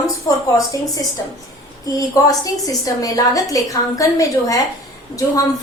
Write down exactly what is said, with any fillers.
for costing system कि costing system में लागत लेखांकन में जो है जो हम